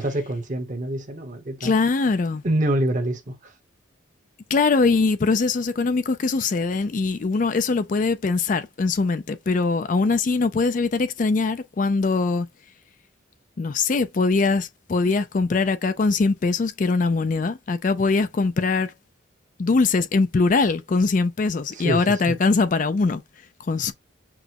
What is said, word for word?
Se hace consciente, ¿no? Dice, no, maldita Claro. neoliberalismo. Claro, y procesos económicos que suceden y uno eso lo puede pensar en su mente, pero aún así no puedes evitar extrañar cuando, no sé, podías, podías comprar acá con cien pesos, que era una moneda, acá podías comprar dulces en plural con cien pesos y Sí, sí, ahora te sí. alcanza para uno con